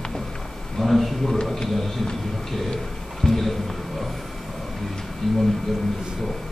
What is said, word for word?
많은 수고를 아끼지 않으신 이렇게 관계자분들과 우리 임원 여러분들도